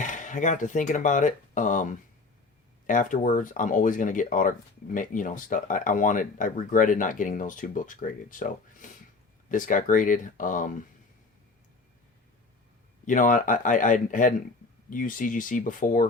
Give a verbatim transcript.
I got to thinking about it. Um, afterwards, I'm always going to get auto, you know, stuff. I, I wanted, I regretted not getting those two books graded. So this got graded. Um, you know, I, I, I hadn't used C G C before.